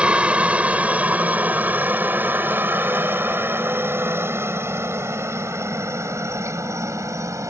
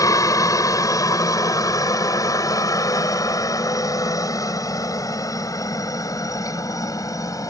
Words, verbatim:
(no speech)